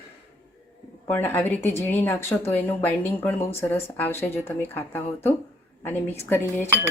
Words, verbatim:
પણ આવી રીતે ઝીણી નાખશો તો એનું બાઇન્ડિંગ પણ બહુ સરસ આવશે જો તમે ખાતા હો તો. અને મિક્સ કરી લઈએ છીએ.